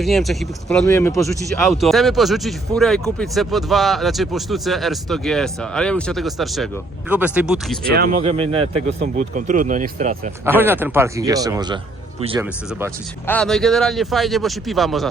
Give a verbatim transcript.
W Niemczech i planujemy porzucić auto. Chcemy porzucić furę i kupić sobie po dwa, znaczy po sztuce R sto G S a, ale ja bym chciał tego starszego. Tylko bez tej budki z przodu. Ja mogę mieć nawet tego z tą budką, trudno, niech stracę. A chodź na ten parking jeszcze może. Pójdziemy sobie zobaczyć. A, no i generalnie fajnie, bo się piwa można